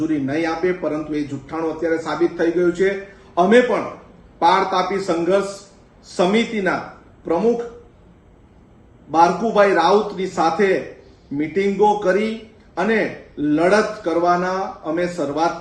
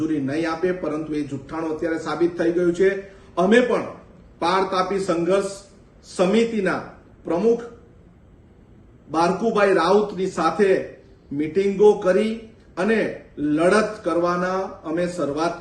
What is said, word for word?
મંજૂરી નહીં આપે, પરંતુ એ જુઠ્ઠાણું અત્યારે સાબિત થઈ ગયું છે. અમે પણ પાર તાપી સંઘર્ષ સમિતિના પ્રમુખ બારકુભાઈ રાઉતની સાથે મીટિંગો કરી અને લડત કરવાના અમે શરૂઆત